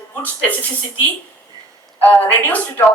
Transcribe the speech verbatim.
good specificity, uh, reduced